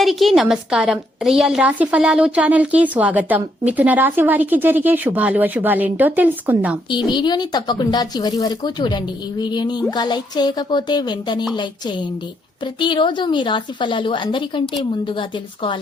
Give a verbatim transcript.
అందరికీ నమస్కారం. రియల్ రాశి ఫలాలు ఛానల్ కి స్వాగతం. మిథున రాశి వారికి జరిగే శుభాలు అశుభాలేంటో తెలుసుకుందాం. ఈ వీడియోని తప్పకుండా చివరి వరకు చూడండి. ఈ వీడియోని ఇంకా లైక్ చేయకపోతే వెంటనే లైక్ చేయండి. ప్రతిరోజు మీ రాశి ఫలాలు అందరికంటే ముందుగా తెలుసుకోవాలి